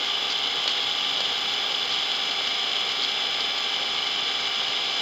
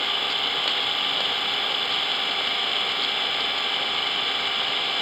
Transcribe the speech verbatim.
(no speech)